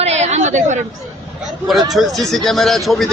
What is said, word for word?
পরে সিসি ক্যামেরায় ছবি